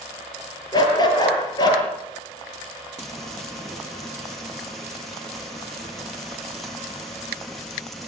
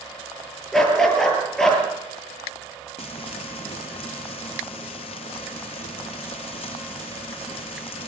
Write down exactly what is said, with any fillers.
(no speech)